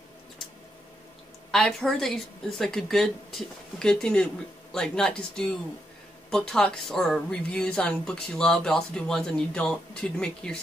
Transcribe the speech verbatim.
I've heard that it's like a good t good thing to like not just do book talks or reviews on books you love, but also do ones and you don't, to make your